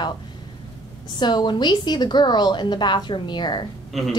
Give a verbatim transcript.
out. So when we see the girl in the bathroom mirror, mm-hmm.